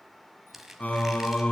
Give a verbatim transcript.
Uh,